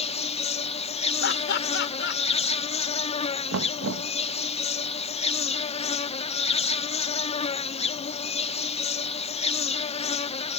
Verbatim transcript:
(no speech)